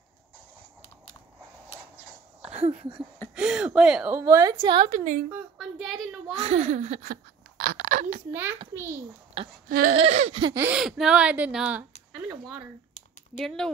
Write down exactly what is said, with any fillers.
Wait, what's happening? Oh, I'm dead in the water. You smacked me. No, I did not. I'm in the water. You're in the